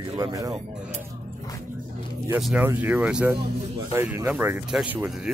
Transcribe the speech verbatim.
You can let me know. Yes, no, you. I said, if I had your number, I could text you what to do.